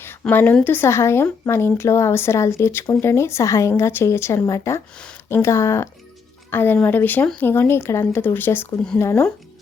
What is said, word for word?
మనంతు సహాయం మన ఇంట్లో అవసరాలు తీర్చుకుంటేనే సహాయంగా చేయొచ్చు అనమాట. ఇంకా అదనమాట విషయం. ఇదిగోండి ఇక్కడ అంతా తుడిచేసుకుంటున్నాను.